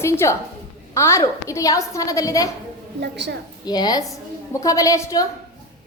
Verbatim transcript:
ಸಿಂಚು ಆರು ಇದು ಯಾವ ಸ್ಥಾನದಲ್ಲಿದೆ? ಲಕ್ಷ. ಎಸ್. ಮುಖಬೆಲೆ ಎಷ್ಟು?